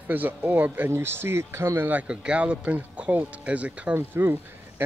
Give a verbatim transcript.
There's an orb, and you see it coming like a galloping colt as it comes through.